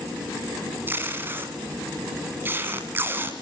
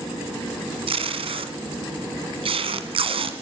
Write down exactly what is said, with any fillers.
(no speech)